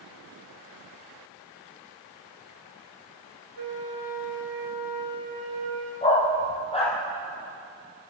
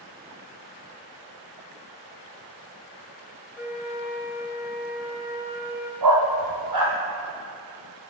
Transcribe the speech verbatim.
(no speech)